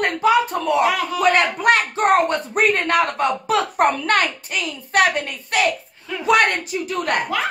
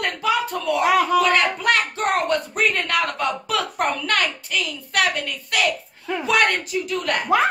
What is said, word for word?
in Baltimore, uh-huh. where that black girl was reading out of a book from nineteen seventy-six. Hmm. Why didn't you do that? Why?